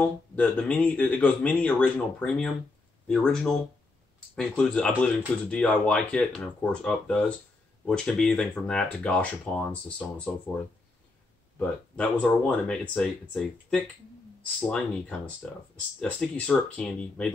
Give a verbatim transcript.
The the mini it goes mini, original, premium. The original includes I believe it includes a D I Y kit, and of course Up does, which can be anything from that to gashapons to so on and so forth. But that was our one. It made, it's a it's a thick, slimy kind of stuff. A, a sticky syrup candy made